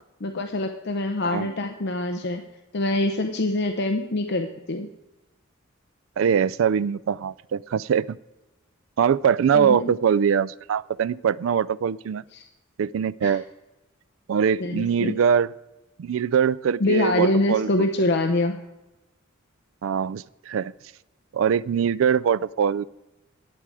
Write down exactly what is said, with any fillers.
मेरे को ऐसा लगता है मेरा हार्ट हाँ। अटैक ना आ जाए, तो मैं ये सब चीजें अटेम्प्ट नहीं करती हूँ। अरे ऐसा भी नहीं होता, हार्ट अटैक आ जाएगा। वहां पे पटना हम्म। वाटरफॉल भी है, उसका नाम पता नहीं पटना वाटरफॉल क्यों है, लेकिन एक है। और एक ऐसे नीरगढ़, नीरगढ़ करके बिहारी ने वाटरफॉल। इसको भी चुरा दिया। हाँ हो सकता है। और एक नीरगढ़ वाटरफॉल